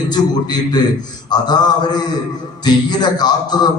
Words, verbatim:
കൂട്ടിയിട്ട് അതാ അവര് തീയിനെ കാത്തു